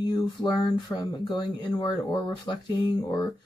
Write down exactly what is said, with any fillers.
you've learned from going inward or reflecting or